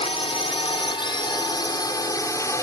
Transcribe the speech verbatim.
(no speech)